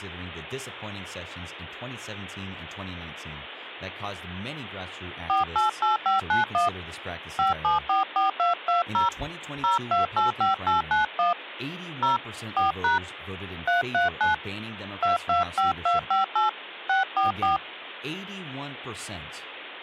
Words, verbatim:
considering the disappointing sessions in twenty seventeen and twenty nineteen that caused many grassroots activists to reconsider this practice entirely. In the twenty twenty-two Republican primary, eighty-one percent of voters voted in favor of banning Democrats from House leadership. Again, eighty-one percent.